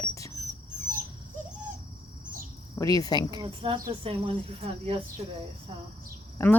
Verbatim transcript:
What do you think? Well, it's not the same ones you found yesterday, so. Unless